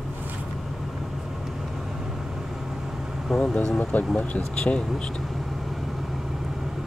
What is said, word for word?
Well, it doesn't look like much has changed.